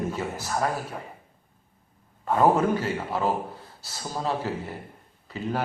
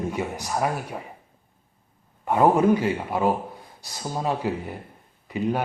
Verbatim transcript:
이 교회, 사랑의 교회. 바로 그런 교회가 바로 서머나 교회의 빌라